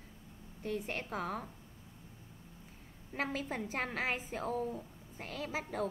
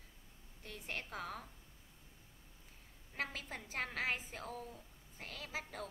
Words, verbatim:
thì sẽ có năm mươi phần trăm i xê o sẽ bắt đầu